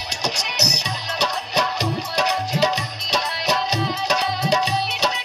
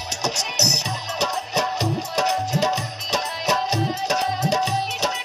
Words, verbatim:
(no speech)